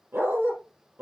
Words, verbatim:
(no speech)